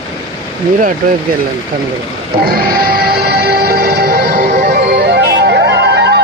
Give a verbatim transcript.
మీరు అటువైపుకి వెళ్ళండి కనుక